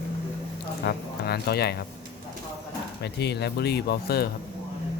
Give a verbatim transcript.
ครับทำงานจอใหญ่ครับไปที่ Library Browser ครับ